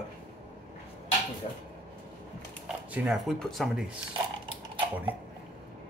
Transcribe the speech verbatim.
There we go. See now, if we put some of this on it,